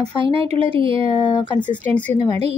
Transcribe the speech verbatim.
ഫൈനായിട്ടുള്ള consistency ഒന്നും വേണ്ട.